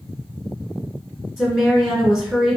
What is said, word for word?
So Mariana was hurried